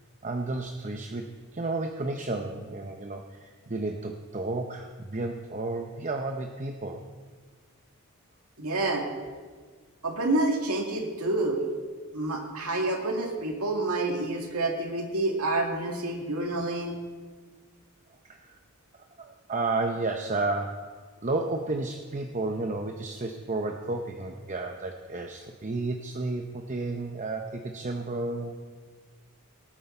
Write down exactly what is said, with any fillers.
And those trees with, you know, with connection, you know, you know they need to talk, build, or be around with people. Yeah, openness changes too. M- High openness people might use creativity, art, music, journaling. Uh, yes, uh, low openness people, you know, with a straightforward coping, yeah, like uh, sleep, eat, sleep, routine, uh, keep it simple.